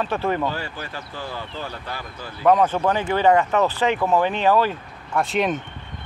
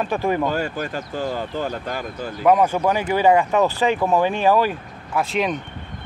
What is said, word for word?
¿Cuánto estuvimos? Puede, puede estar todo, toda la tarde, todo el día. Vamos a suponer que hubiera gastado seis como venía hoy a cien.